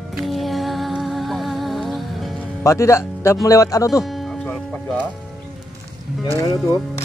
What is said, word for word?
Iya. Berarti tidak dah melewat anu tuh? Pas ya. Yang anu tuh.